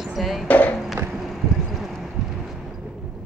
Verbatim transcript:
today.